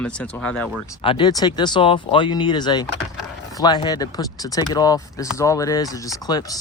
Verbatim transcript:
sense on how that works. I did take this off. All you need is a flathead to push to take it off. This is all it is. It just clips.